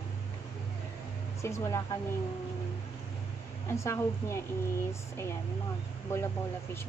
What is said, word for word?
Since wala kaming, ang sahog niya is, ayan, mga bola-bola fish